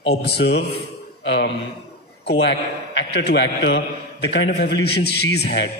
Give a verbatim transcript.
observe um, co-act, actor to actor, the kind of evolutions she's had.